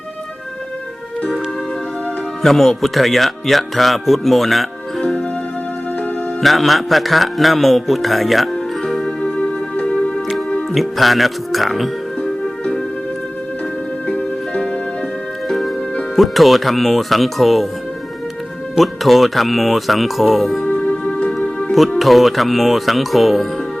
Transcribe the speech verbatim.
นะโมพุทธายะยะธาพุทโมนะนะมะพะทะนะโมพุทธายะนิพพานสุขังพุทโธธัมโมสังโฆพุทโธธัมโมสังโฆพุทโธธัมโมสังโฆ